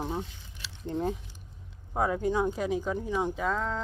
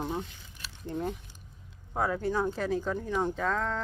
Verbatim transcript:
เนาะเห็นไหมพอแล้วพี่น้องแค่นี้ก่อนพี่น้องจ้า